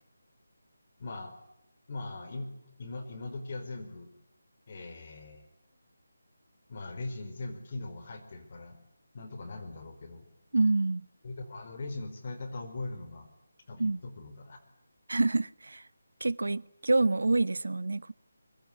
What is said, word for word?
まあ、まあ、い今、今時は全部、えー、まあ、レジに全部機能が入ってるから、なんとかなるんだろうけど、うん。とにかくあのレジの使い方を覚えるのが多分うん。一苦労だな。結構い業務多いですもんね。こ